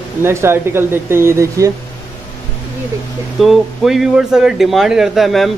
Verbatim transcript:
Next article देखते हैं, ये देखिए, ये देखिए। तो कोई व्यूअर्स अगर डिमांड करता है मैम